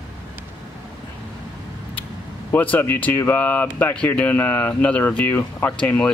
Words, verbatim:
What's up, YouTube? Uh, back here doing uh, another review, Octane Militia.